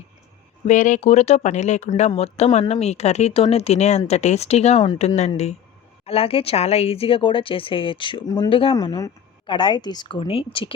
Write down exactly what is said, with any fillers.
వేరే కూరతో పని లేకుండా మొత్తం అన్నం ఈ కర్రీతోనే తినే అంత టేస్టీగా ఉంటుందండి. అలాగే చాలా ఈజీగా కూడా చేసేయచ్చు. ముందుగా మనం కడాయి తీసుకొని చికెన్